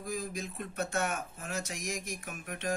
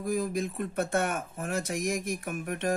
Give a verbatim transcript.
बिल्कुल पता होना चाहिए कि कंप्यूटर